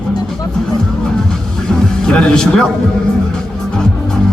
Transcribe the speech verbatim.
기다려주시고요.